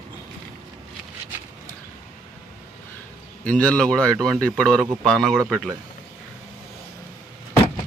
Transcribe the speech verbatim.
ఇంజన్లో కూడా ఎటువంటి ఇప్పటి వరకు పాన కూడా పెట్టలే.